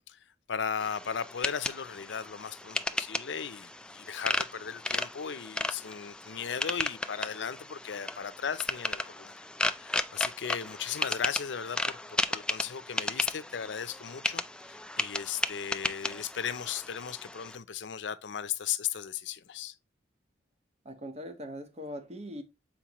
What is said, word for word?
para para poder hacerlo realidad lo más pronto posible y y dejar de perder el tiempo y sin miedo y para adelante, porque para atrás ni en el popular. Así que muchísimas gracias de verdad por por por el consejo que me diste, te agradezco mucho y, este, esperemos esperemos que pronto empecemos ya a tomar estas estas decisiones. Al contrario, te agradezco a ti